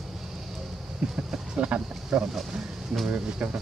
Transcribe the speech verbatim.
Selamat. Nuôi